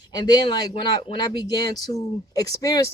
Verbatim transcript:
And then like when I when I began to experience